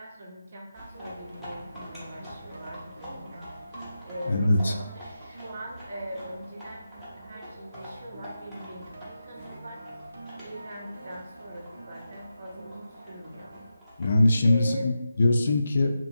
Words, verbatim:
Evet. Şu an e, önceden her şeyi yaşıyorlar, birbirini çok iyi tanıyorlar. Evlendikten sonra zaten fazla uzun sürmüyor. Yani şimdi sen diyorsun ki